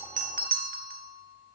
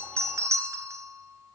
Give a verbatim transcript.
(no speech)